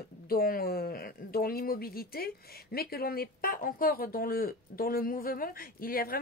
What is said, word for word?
dans, euh, dans l'immobilité, mais que l'on n'est pas encore dans le, dans le mouvement. Il y a vraiment